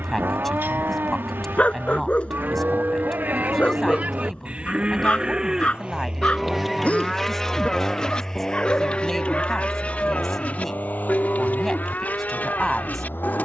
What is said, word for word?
handkerchief from his pocket and mopped his forehead. It was beside the table, and I wondered if the library could distinguish texts as a blatant comparison, K C B, or Netflix to her eyes.